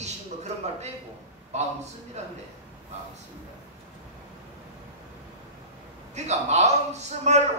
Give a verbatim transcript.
뭐 그런 말 빼고 마음 씀이란데 마음 씀이란. 그러니까 마음 씀을